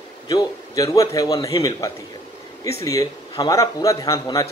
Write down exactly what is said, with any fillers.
जो जरूरत है वो नहीं मिल पाती है। इसलिए हमारा पूरा ध्यान होना चाहिए